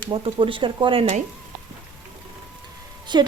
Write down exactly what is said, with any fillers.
মতো পরিষ্কার করে নাই। সেটা